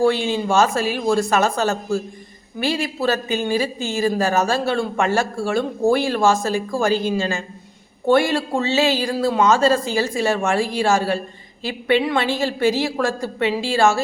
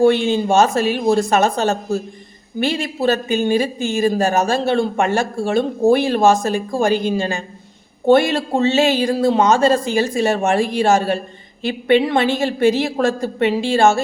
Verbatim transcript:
கோயிலின் வாசலில் ஒரு சலசலப்பு. மீதிப்புறத்தில் நிறுத்தியிருந்த ரதங்களும் பல்லக்குகளும் கோயில் வாசலுக்கு வருகின்றன. கோயிலுக்குள்ளே இருந்து மாதரசிகள் சிலர் வருகிறார்கள். இப்பெண்மணிகள் பெரிய குலத்து பெண்டீராக